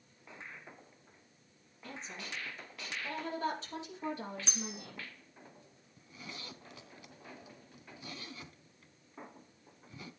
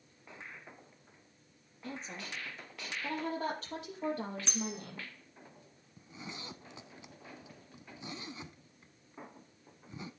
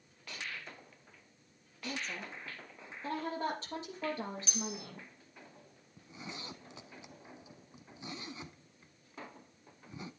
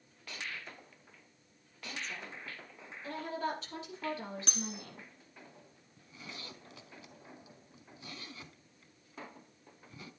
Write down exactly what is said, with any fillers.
Answer. But I have about twenty-four dollars to my name.